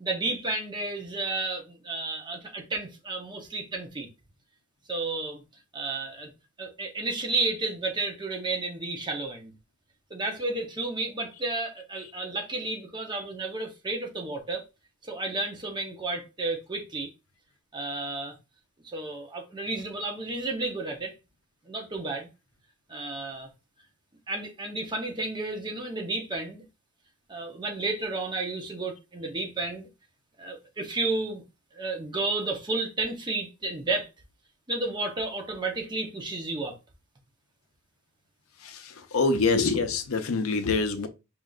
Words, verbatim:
The deep end is uh, uh, ten, uh, mostly ten feet. So uh, uh, initially, it is better to remain in the shallow end. So that's why they threw me. But uh, uh, uh, luckily, because I was never afraid of the water, so I learned swimming quite uh, quickly. Uh, so I, reasonable, I was reasonably good at it, not too bad. Uh, and and the funny thing is, you know, in the deep end, uh, when later on I used to go in the deep end, uh, if you uh, go the full ten feet in depth, you know, the water automatically pushes you up. Oh yes, yes, definitely. There's